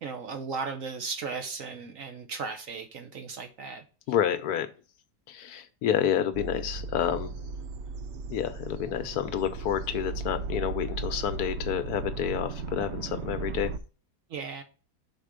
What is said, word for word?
you know, a lot of the stress and and traffic and things like that. Right, right. Yeah, yeah, it'll be nice. Um, yeah, it'll be nice. Something to look forward to that's not, you know, wait until Sunday to have a day off, but having something every day. Yeah.